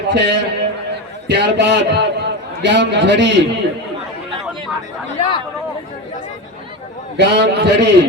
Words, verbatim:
છે ત્યારબાદ ગામ ઝડી ગામ ઝડી